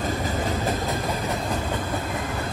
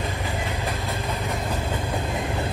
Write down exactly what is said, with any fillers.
(no speech)